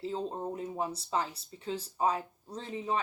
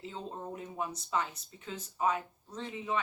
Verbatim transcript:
the altar all in one space, because I really like